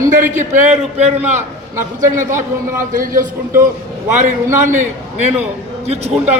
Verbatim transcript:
అందరికీ పేరు పేరున నా కృతజ్ఞతాభివందనాలు తెలియజేసుకుంటూ వారి రుణాన్ని నేను తీర్చుకుంటాను.